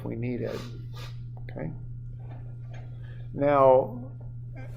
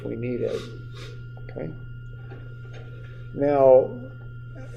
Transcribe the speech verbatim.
we need it. Okay. Now,